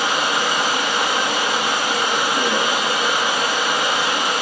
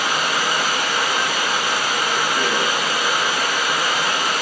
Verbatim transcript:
(no speech)